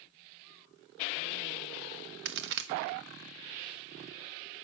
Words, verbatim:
(no speech)